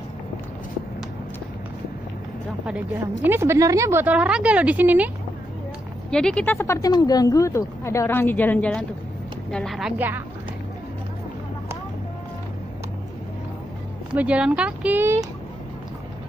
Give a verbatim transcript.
Udah pada jalan. Ini sebenarnya buat olahraga loh di sini nih. Jadi kita seperti mengganggu tuh. Ada orang di jalan-jalan tuh. Ada olahraga. Berjalan kaki.